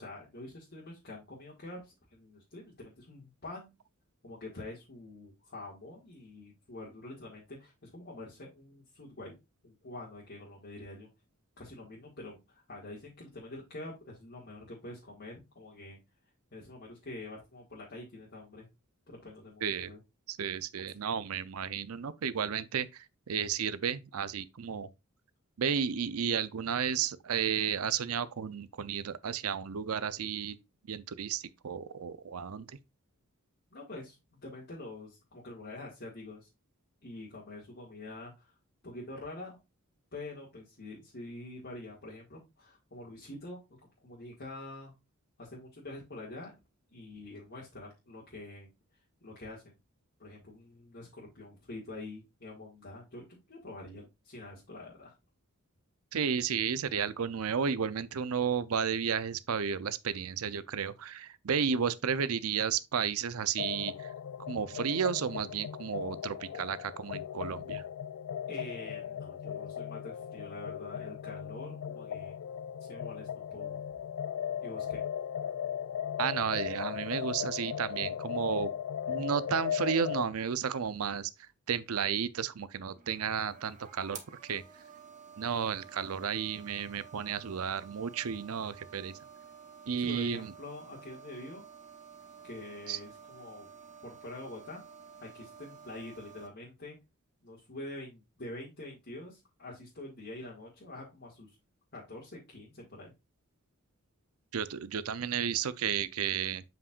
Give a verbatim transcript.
O sea, yo he visto streamers que han comido kebabs en streams. Te metes un pan, como que trae su jamón y su verdura, literalmente. Es como comerse un Subway, un cubano, de que no me diría yo. Casi lo mismo, pero allá dicen que literalmente el kebab es lo mejor que puedes comer. Como que en esos momentos que vas como por la calle y tienes hambre, pero pues no te mueres, Sí, ¿no? sí, sí, no, me imagino, ¿no? Pero igualmente eh, sirve así como, ve, y, y- y alguna vez eh, has soñado con, con ir hacia un lugar así bien turístico o, o a dónde? No, pues, realmente los, como que los lugares asiáticos y comer su comida un poquito rara, pero pues sí, sí varía. Por ejemplo, como Luisito co- comunica, hace muchos viajes por allá y él muestra lo que, lo que hacen. Por ejemplo, un escorpión frito ahí en bondad. Yo, yo, yo probaría sin asco, la verdad. Sí, sí, sería algo nuevo. Igualmente uno va de viajes para vivir la experiencia, yo creo. Ve, ¿y vos preferirías países así como fríos o más bien como tropical acá como en Colombia? Eh, no, yo soy más de frío, la verdad. El calor, como que sí me molesta un poco. ¿Y vos qué? Ah, no, eh, a mí me gusta así también como no tan fríos, no, a mí me gusta como más templaditos, como que no tenga tanto calor porque no, el calor ahí me, me pone a sudar mucho y no, qué pereza. Sí, por Y ejemplo, aquí donde vivo, que es como por fuera de Bogotá, aquí es templadito, literalmente, no sube de veinte, de veinte, veintidós, así es todo el día y la noche baja como a sus catorce, quince por ahí. yo, yo también he visto que, que